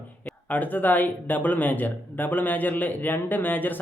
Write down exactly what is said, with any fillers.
അടുത്തതായി double major. Double മേജറിൽ രണ്ട് major